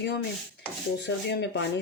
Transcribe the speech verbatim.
में तो सर्दियों में पानी